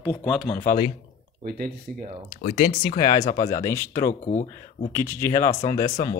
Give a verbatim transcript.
Por quanto, mano? Fala aí. oitenta e cinco reais. oitenta e cinco reais, rapaziada. A gente trocou o kit de relação dessa moto.